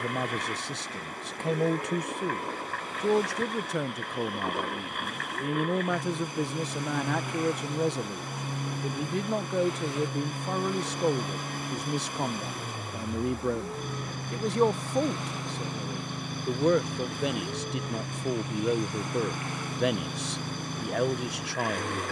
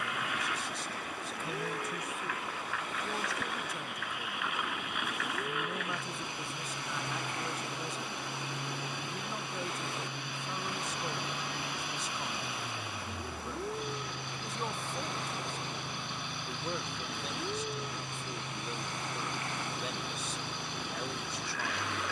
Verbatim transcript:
The mother's assistants came all too soon. George did return to Colmar that evening, being in all matters of business a man accurate and resolute, but he did not go till he had been thoroughly scolded for his misconduct by Marie Broman. "It was your fault," said Marie. The worth of Venice did not fall below her birth. Venice, the eldest child